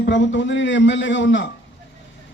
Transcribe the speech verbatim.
ప్రభుత్వం ఉంది, నేను ఎమ్మెల్యేగా ఉన్నా.